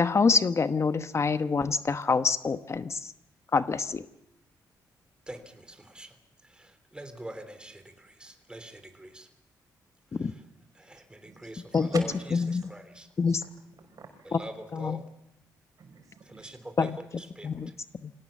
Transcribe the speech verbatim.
the house, you'll get notified once the house opens. God bless you. Thank you, Miz Marsha. Let's go ahead and share the grace. Let's share the grace. May the grace of our Lord Jesus Christ, the love of God, fellowship of the Holy Spirit,